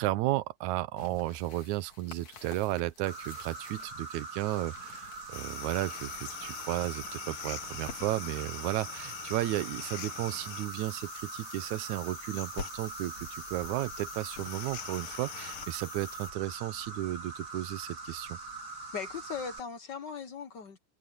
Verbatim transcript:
Contrairement à en j'en reviens à ce qu'on disait tout à l'heure, à l'attaque gratuite de quelqu'un, heu heu, voilà, que que tu croises, peut-être pas pour la première fois, mais heu, voilà. Tu vois, il y a il ça dépend aussi d'où vient cette critique et ça, c'est un recul important que que tu peux avoir et peut-être pas sur le moment, encore une fois, mais ça peut être intéressant aussi de de te poser cette question. Bah, écoute, heu, tu as entièrement raison encore une